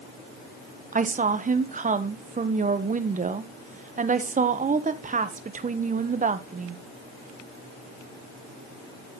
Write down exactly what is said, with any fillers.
I saw him come from your window, and I saw all that passed between you and the balcony.